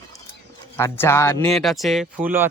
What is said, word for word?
আর যা নেট আছে ফুলও